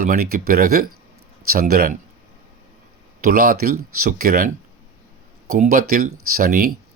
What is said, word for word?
மணிக்கு பிறகு சந்திரன், துலாத்தில் சுக்கிரன், கும்பத்தில் சனி,